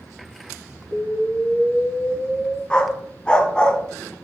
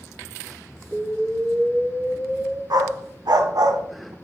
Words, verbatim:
(no speech)